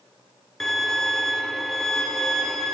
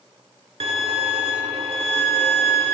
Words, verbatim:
(no speech)